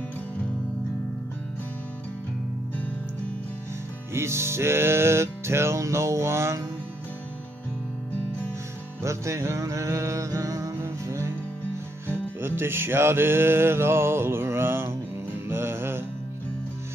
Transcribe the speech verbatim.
He said, tell no one, but they heard it on the face, but they shouted all around.